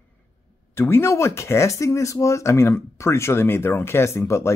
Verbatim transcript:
Do we know what casting this was? I mean, I'm pretty sure they made their own casting, but like,